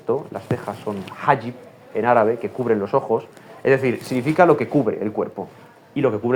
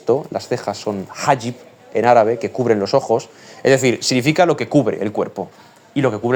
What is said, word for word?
Las cejas son hajib en árabe, que cubren los ojos, es decir, significa lo que cubre el cuerpo y lo que cubre